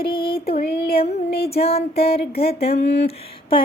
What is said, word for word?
तुल्यं निजान्तर्गतं